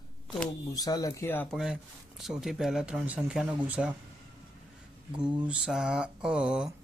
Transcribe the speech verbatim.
તો ગુસા લખીએ આપણે સૌથી પહેલાં ત્રણ સંખ્યાનો ગુસા. ગુસા અ